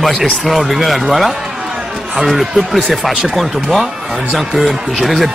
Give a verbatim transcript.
Match extraordinaire à Douala. Alors le peuple s'est fâché contre moi en disant que, que je les ai